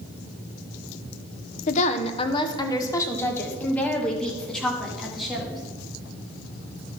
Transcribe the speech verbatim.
The dun, unless under special judges, invariably beats the chocolate at the shows.